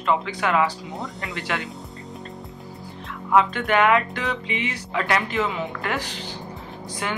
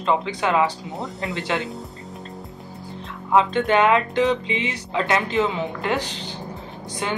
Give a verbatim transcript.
topics are asked more and which are important. After that, uh, please attempt your mock tests. Since